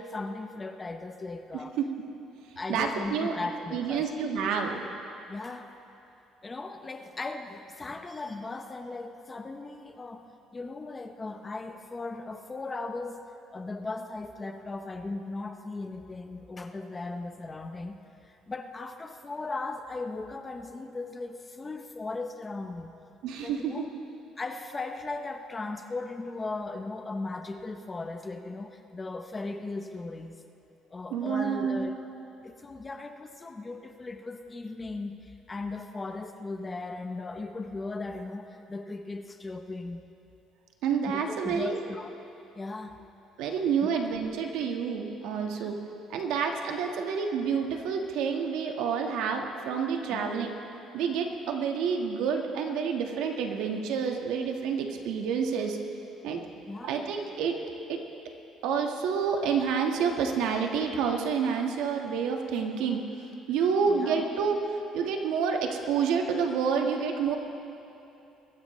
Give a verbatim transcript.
something flipped. I just like uh, I just That's a new interact with the experience person. you have. Yeah, you know, like I sat on that bus and like suddenly, uh, you know, like uh, I for uh, four hours uh, the bus I slept off. I did not see anything. What is there in the surrounding? But after four hours, I woke up and see this like full forest around me. Like you know, I felt like I've transported into a you know a magical forest, like you know the fairy tale stories. Uh, all uh, Wow. it's so yeah, it was so beautiful. It was evening, and the forest was there, and uh, you could hear that you know the crickets chirping, And the that's a birds very song. Yeah, very new adventure to you also. And that's that's a very beautiful thing we all have from the traveling. We get a very good and very different adventures, very different experiences. And I yeah, think it it also enhance your personality, it also enhance your way of thinking. You yeah, get to you get more exposure to the world, you get more